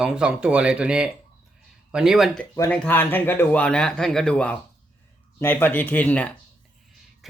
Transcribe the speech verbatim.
สองสองตัวเลยตัวนี้วันนี้วันวันอังคารท่านก็ดูเอานะท่านก็ดูเอาในปฏิทินน่ะ